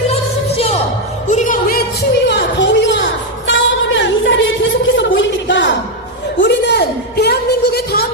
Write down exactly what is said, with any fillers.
들어주십시오. 우리가 왜 추위와 더위와 싸워가며 이 자리에 계속해서 모입니까? 우리는 대한민국의 다음